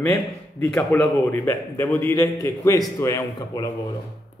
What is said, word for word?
Me di capolavori, beh, devo dire che questo è un capolavoro.